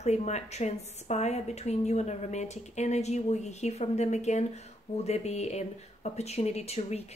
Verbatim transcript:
might transpire between you and a romantic energy? Will you hear from them again? Will there be an opportunity to reconnect?